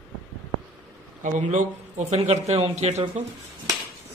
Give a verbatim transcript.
अब हम लोग ओपन करते हैं होम थिएटर को।